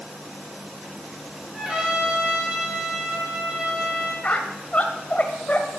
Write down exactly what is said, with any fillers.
(no speech)